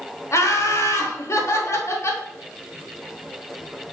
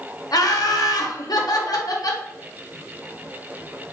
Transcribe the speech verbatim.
Ah!